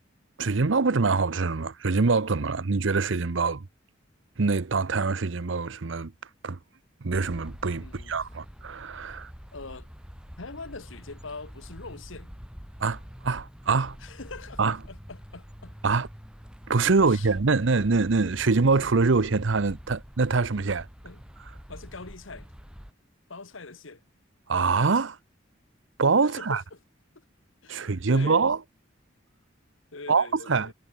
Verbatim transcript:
水晶包不是蛮好吃的吗？水晶包怎么了？你觉得水晶包那当台湾水晶包有什么不没有什么不一不一样的吗？呃，台湾的水煎包不是肉馅，啊啊啊啊啊！不是肉馅，那那那那水晶包除了肉馅，它还能它那它什么馅它是高丽菜包菜的馅。啊？包菜、水晶对包、包菜。对对对对，